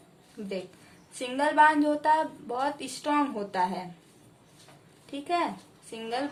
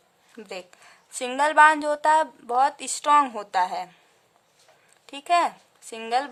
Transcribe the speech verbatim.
देख, single bond होता है बहुत स्ट्रांग होता है, ठीक है। सिंगल